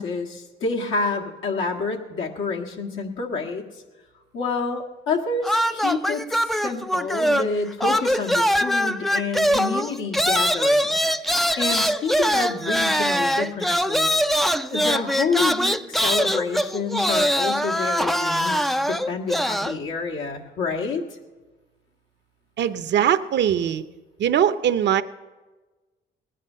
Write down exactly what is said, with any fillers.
Is they have elaborate decorations and parades, while others Ana, keep it México simple with focus on the food and community gatherings. And speaking of regional differences, the Holy Week celebrations are also very unique depending on the area, right? Exactly. You know, in my